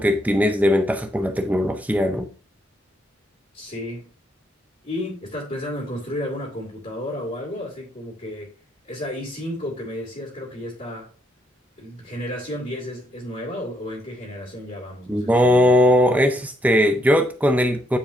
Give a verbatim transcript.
que tienes de ventaja con la tecnología, ¿no? Sí. ¿Y estás pensando en construir alguna computadora o algo? Así como que esa i cinco que me decías, creo que ya está. ¿Generación diez es, es nueva o, o en qué generación ya vamos? No sé si. No, es este, yo con el, con